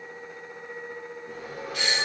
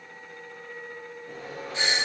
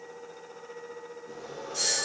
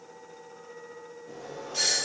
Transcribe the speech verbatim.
(no speech)